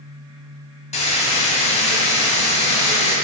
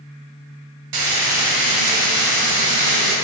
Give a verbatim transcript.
(no speech)